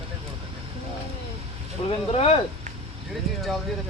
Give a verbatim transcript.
ਕੁਲਵਿੰਦਰ ਜਿਹੜੀ ਚੀਜ਼ ਚੱਲਦੀ